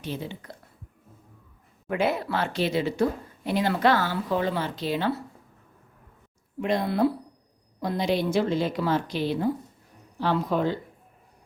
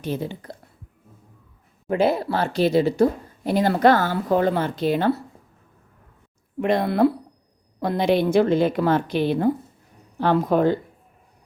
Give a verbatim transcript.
ചെയ്തെടുക്കുക. ഇവിടെ മാർക്ക് ചെയ്തെടുത്തു. ഇനി നമുക്ക് ആം ഹോൾ മാർക്ക് ചെയ്യണം. ഇവിടെ നിന്നും ഒന്നര ഇഞ്ച് ഉള്ളിലേക്ക് മാർക്ക് ചെയ്യുന്നു. Arm hole